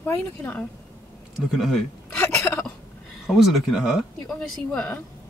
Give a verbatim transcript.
Why are you looking at her? Looking at who? That girl. I wasn't looking at her. You obviously were.